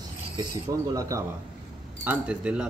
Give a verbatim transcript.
que si pongo la cava antes del